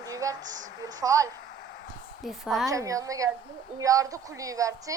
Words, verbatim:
Kulübert bir faal. Bir faal. Hakem yanına geldi. Uyardı Kulübert'i.